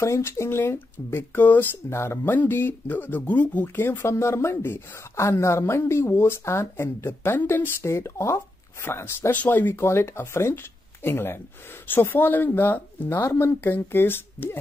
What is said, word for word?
French England? Because Normandy, the, the group who came from Normandy, and Normandy was an independent state of France. That's why we call it a French England. So following the Norman conquest, the